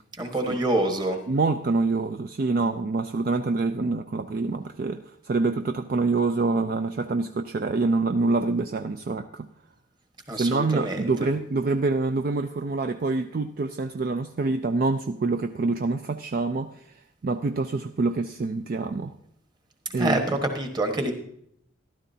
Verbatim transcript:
È un po' noioso. Molto noioso, sì, no, ma assolutamente andrei con, con la prima, perché sarebbe tutto troppo noioso, a una certa mi scoccerei e non, non avrebbe senso, ecco. Se non Assolutamente. dovre- dovrebbe- dovremmo riformulare poi tutto il senso della nostra vita, non su quello che produciamo e facciamo, ma piuttosto su quello che sentiamo. E Eh, però ho capito, anche lì.